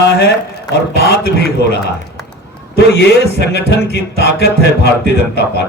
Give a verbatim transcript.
है और बात भी हो रहा है। तो ये संगठन की ताकत है भारतीय जनता पार्टी।